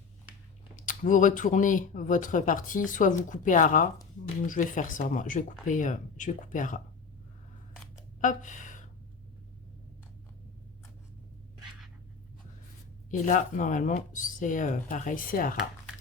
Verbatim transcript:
vous retournez votre partie, soit vous coupez à ras. Je vais faire ça, moi. Je vais couper, euh, je vais couper à ras. Hop. Et là, normalement, c'est euh, pareil, c'est à ras.